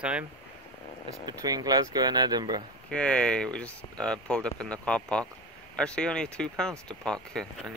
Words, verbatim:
time. It's between Glasgow and Edinburgh. Okay, we just uh, pulled up in the car park. Actually only two pounds to park here. And